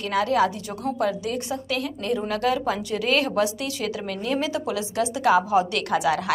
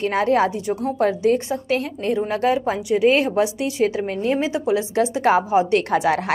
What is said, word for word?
किनारे आदि जगहों पर देख सकते हैं। नेहरू नगर, पंचरेह, बस्ती क्षेत्र में नियमित पुलिस गश्त का अभाव देखा जा रहा है।